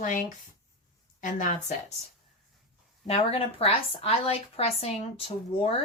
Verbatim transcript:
length, and that's it. Now we're going to press. I like pressing toward